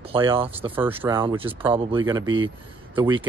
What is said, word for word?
playoffs, the first round, which is probably going to be the weekend